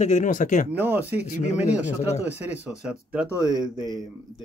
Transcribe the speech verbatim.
que tenemos aquí. No, sí, y bienvenido. Yo trato de ser eso, o sea, trato de, de, de